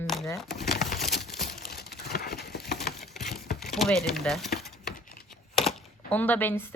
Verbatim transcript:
Şimdi bu verildi. Onu da ben istedim.